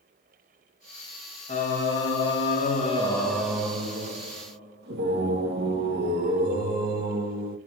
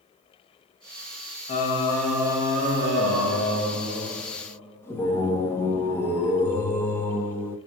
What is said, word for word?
(no speech)